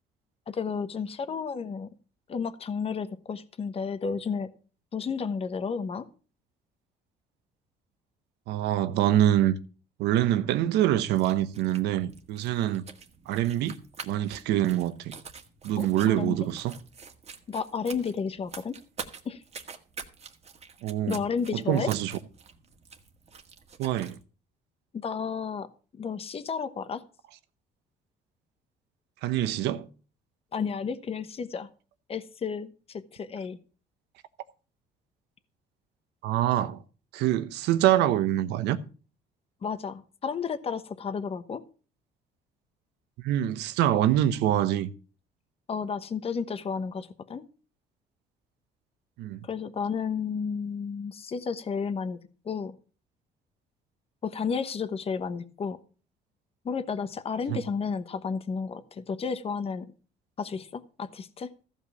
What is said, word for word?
아, 내가 요즘 새로운 음악 장르를 듣고 싶은데, 너 요즘에 무슨 장르 들어, 음악? 아, 나는 원래는 밴드를 제일 많이 듣는데 요새는 알앤비 많이 듣게 되는 것 같아. 어, 너는 원래 뭐 주로, 들었어? 나 알앤비 되게 좋아하거든? 어, 너 알앤비 어떤 좋아해? 가수 좋- 좋아해? 나, 너 시자라고 알아? 다니엘 시죠? 아니, 아니, 그냥 시자. 에스 제트 에이. 아, 그 스자라고 읽는 거 아니야? 맞아. 사람들에 따라서 다르더라고. 음, 스자 완전 좋아하지. 어, 나 진짜 진짜 좋아하는 가수거든? 음, 그래서 나는 시자 제일 많이 듣고, 뭐, 다니엘 시저도 제일 많이 듣고, 모르겠다. 나 진짜 알앤비 음. 장르는 다 많이 듣는 것 같아. 너 제일 좋아하는 가수 있어? 아티스트?